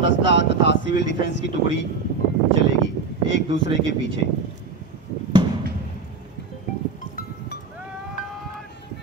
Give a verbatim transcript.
असला तथा civil defence की टुकड़ी चलेगी एक दूसरे के पीछे।